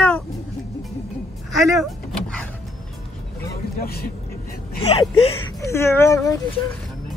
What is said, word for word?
hello